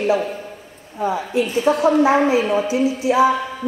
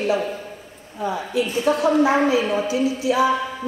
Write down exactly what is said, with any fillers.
lâu in thì các con nào này nó tin tia